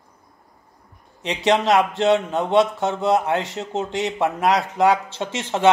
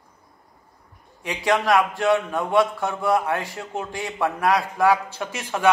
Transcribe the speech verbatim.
एक्क्याण्णव अब्ज नव्वद खर्ब ऐंशी कोटी पन्नास लाख छत्तीस हजार